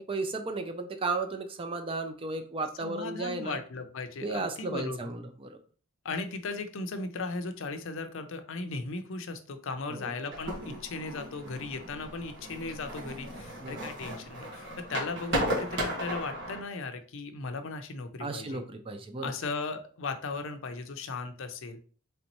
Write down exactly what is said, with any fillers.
पैसा पण आहे की पण ते कामातून एक समाधान किंवा एक वातावरण जे समाधान आहे ना, वाटलं पाहिजे. ते अगदी असलं पाहिजे बरोबर. चांगलं. बरोबर. आणि तिथंच एक तुमचा मित्र आहे जो चाळीस हजार करतोय आणि नेहमी खुश असतो. कामावर हो. जायला पण इच्छेने जातो, घरी येताना पण इच्छेने जातो घरी. अरे काही टेन्शन नाही. तर त्याला बघून कुठेतरी आपल्याला वाटतं ना यार, की मला पण अशी नोकरी अशी पाहिजे. नोकरी पाहिजे. बरोबर. असं वातावरण पाहिजे जो शांत असेल.